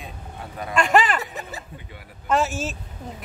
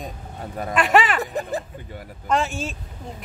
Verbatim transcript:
antara bagaimana tuh? Uh, i